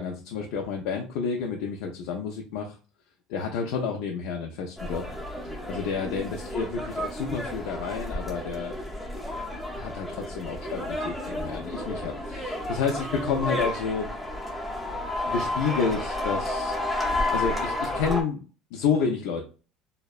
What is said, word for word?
Also, zum Beispiel auch mein Bandkollege, mit dem ich halt zusammen Musik mache, der hat halt schon auch nebenher 'nen festen Job. Also, der der investiert wirklich auch super viel da rein, aber der hat halt trotzdem auch Stabilität nebenher, die ich nicht habe. Das heißt, ich bekomme halt auch so gespiegelt, dass also, ich ich kenne so wenig Leute